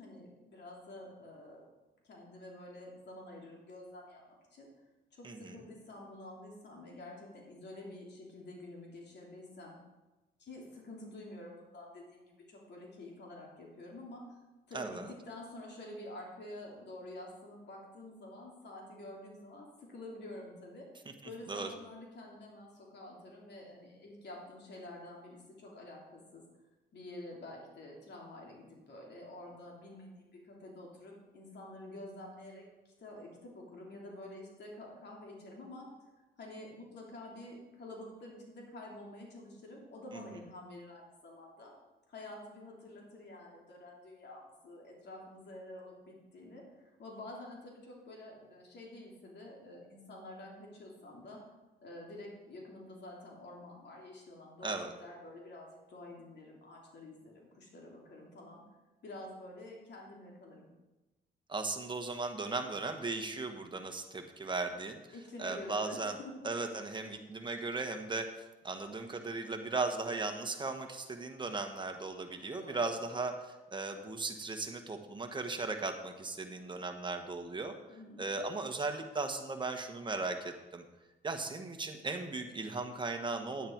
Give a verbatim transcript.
Hani biraz da e, kendime böyle zaman ayırıyorum gözlem yapmak için. Çok Hı hı. sıkıldıysam, bunaldıysam ve gerçekten izole bir şekilde günümü geçirebilirsem ki sıkıntı duymuyorum bundan dediğim gibi çok böyle keyif alarak yapıyorum ama tabii Evet. bittikten sonra şöyle bir arkaya doğru yaslanıp baktığım zaman, saati gördüğüm zaman sıkılabiliyorum tabii. Böyle Doğru. zamanlarda kendimi hemen sokağa atarım ve hani ilk yaptığım şeylerden birisi çok alakasız bir yere belki de tramvayla gidip böyle orada bilmediğim bir kafede oturup insanları gözlemleyerek kitap, kitap okurum ya da böyle işte ka- kahve içerim ama hani mutlaka bir kalabalıklar içinde kaybolmaya çalışırım. O da Hı bana hı. ilham verir aynı zamanda. Hayatı bir hatırlatır yani dönen dünyamızı, etrafımızda neler olup bittiğini. Ama bazen de tabii çok böyle e, şey değilse de e, insanlardan kaçıyorsam da e, direkt yakınımda zaten orman var, yeşil alanda oraya Evet. gider böyle birazcık doğayı dinlerim, ağaçları izlerim, kuşlara bakarım falan. Biraz böyle kendimle kalırım. Aslında o zaman dönem dönem değişiyor burada nasıl tepki verdiğin. İklime Eee, göre evet. Bazen evet, hani, hem iklime göre hem de anladığım kadarıyla biraz daha yalnız kalmak istediğin dönemlerde olabiliyor. Biraz daha, eee, bu stresini topluma karışarak atmak istediğin dönemlerde oluyor. Hı hı. Eee, ama özellikle aslında ben şunu merak ettim. Ya, senin için en büyük ilham kaynağı ne oldu?